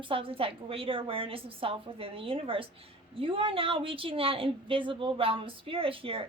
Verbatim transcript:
themselves into that greater awareness of self within the universe. You are now reaching that invisible realm of spirit here